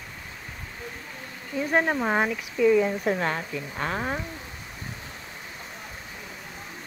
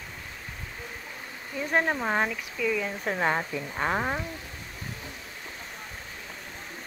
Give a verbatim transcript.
Minsan naman, experience natin ang